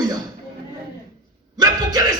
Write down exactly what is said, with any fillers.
Mais pour quelle